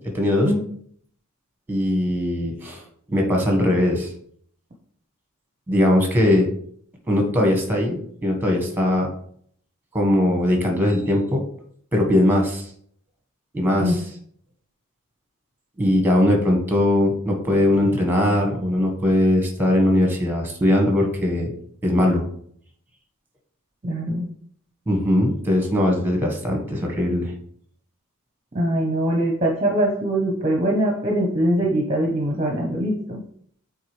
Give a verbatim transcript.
he tenido dos y me pasa al revés. Digamos que uno todavía está ahí y uno todavía está como dedicándole el tiempo, pero pide más y más. Y ya uno de pronto no puede uno entrenar, uno no puede estar en la universidad estudiando porque es malo. Claro. Ujú. Entonces, no, es desgastante, es horrible. Ay, no, bueno, esta charla estuvo súper buena, pero entonces enseguida seguimos hablando, listo.